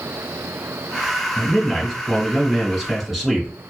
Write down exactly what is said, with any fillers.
By midnight, while the young man was fast asleep,